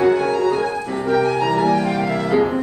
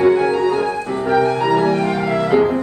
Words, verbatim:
(no speech)